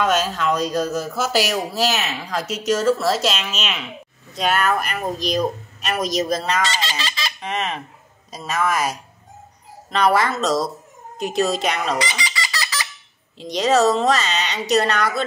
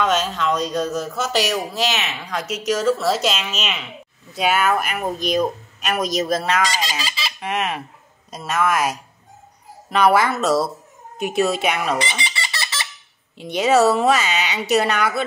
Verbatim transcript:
Bạn hồi rồi, rồi khó tiêu nha. Hồi chưa chưa đút nửa trang nha. Sao ăn bù diều, ăn bù diều gần no rồi nè. À, gần no rồi. No quá không được, chưa chưa cho ăn nữa. Nhìn dễ thương quá à, ăn chưa no cứ